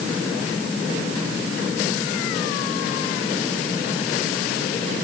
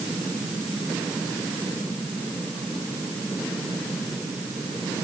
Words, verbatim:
(no speech)